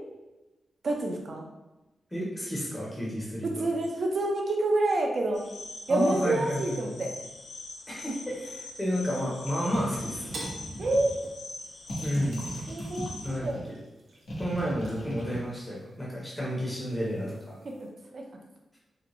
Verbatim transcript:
ガッツですか？え、好きっすかキューティーストリート？普通です。普通に聞くぐらいやけど、いや珍しいと思って。え、なんかまあまあまあ好きっす。え？うん。なんだっけ。この前も僕も出ましたよ。なんかひたむきシンデレラとか。